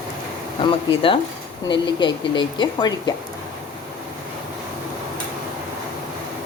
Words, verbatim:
നമുക്കിത് നെല്ലിക്കയറ്റിലേക്ക് ഒഴിക്കാം.